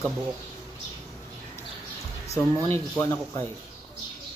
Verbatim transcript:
kabuok. So mo ni gikuha na ko kay